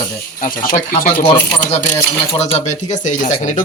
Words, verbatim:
আচ্ছা, সব খাবার গরম করা যাবে, রান্না করা যাবে, ঠিক আছে? এই যে দেখেন